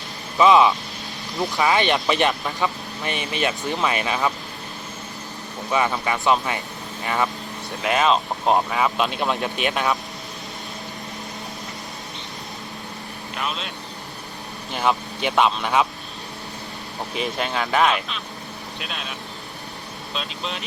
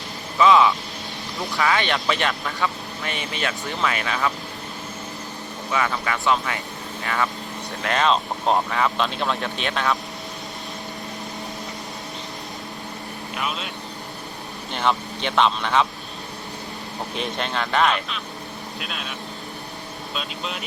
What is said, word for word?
ก็ลูกค้าอยากประหยัดนะครับไม่ไม่อยากซื้อใหม่นะครับผมก็ทำการซ่อมให้นะครับเสร็จแล้วประกอบนะครับตอนนี้กำลังจะเทสนะครับเอาเลยนี่ครับเกียร์ต่ำนะครับโอเคใช้งานได้ใช้ได้นะเปิดอีกเบอร์